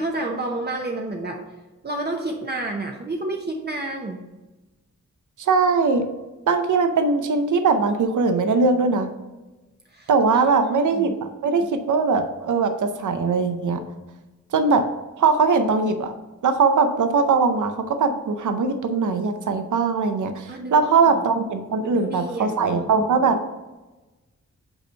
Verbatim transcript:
เข้าใจของตองมากๆเลยมันเหมือนแบบเราไม่ต้องคิดนานอ่ะของพี่ก็ไม่คิดนานใช่บางทีมันเป็นชิ้นที่แบบบางทีคนอื่นไม่ได้เลือกด้วยนะแต่ว่าแบบไม่ได้หยิบอะไม่ได้คิดว่าแบบเออแบบจะใส่อะไรอย่างเงี้ยจนแบบพอเขาเห็นตองหยิบอะแล้วเขาแบบแล้วพอตองลงมาเขาก็แบบถามว่าอยู่ตรงไหนอยากใส่บ้างอะไรเงี้ยอ่ะนึกแล้วพอแบบออกตองเห็นคนอื่นนึกแบบดีเขาอ่ะใส่ตองก็แบบ